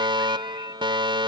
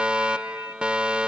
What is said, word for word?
(no speech)